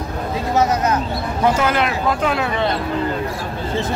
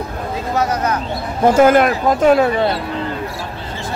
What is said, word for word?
কত হলো কত হলো